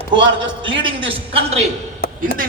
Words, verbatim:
who are just leading this country in the